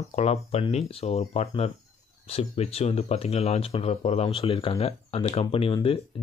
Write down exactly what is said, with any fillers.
Collab பண்ணி so ஒரு partnership வச்சு வந்து பார்த்திங்கன்னா லான்ச் பண்ணுற போகிறதாகவும் சொல்லியிருக்காங்க. அந்த கம்பெனி வந்து